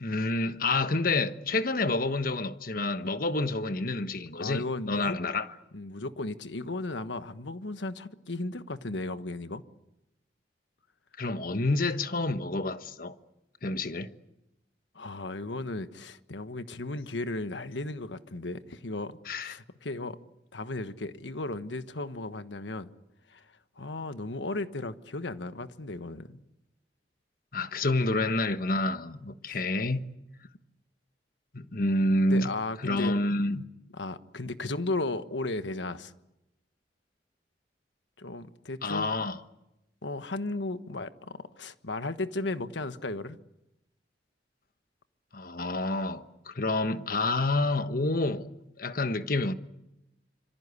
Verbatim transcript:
음, 아, 근데 최근에 먹어본 적은 없지만 먹어본 적은 있는 음식인 아, 거지? 이건 너나랑 무조, 나랑? 음, 무조건 있지. 이거는 아마 안 먹어본 사람 찾기 힘들 것 같은데, 내가 보기엔 이거. 그럼 언제 처음 먹어봤어? 그 음식을? 아, 이거는 내가 보기엔 질문 기회를 날리는 것 같은데, 이거. 오케이, 뭐, 답은 해줄게. 이걸 언제 처음 먹어봤냐면, 아, 너무 어릴 때라 기억이 안 날 것 같은데, 이거는. 아, 그 정도로 옛날이구나. 오케이. 음, 근데, 아, 근데, 그럼, 아, 근데 그 정도로 오래 되지 않았어. 좀, 대충, 아, 어, 한국 말, 어, 말할 때쯤에 먹지 않았을까, 이거를? 아, 그럼, 아, 오, 약간 느낌이